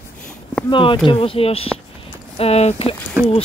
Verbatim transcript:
Ma, jag måste göra äh,